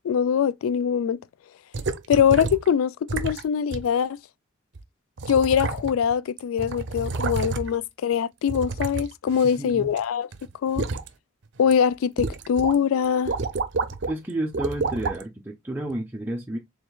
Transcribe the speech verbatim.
no dudo de ti en ningún momento. Pero ahora que conozco tu personalidad, yo hubiera jurado que te hubieras metido como algo más creativo, ¿sabes? Como diseño gráfico o arquitectura. Es que yo estaba entre arquitectura o ingeniería civil.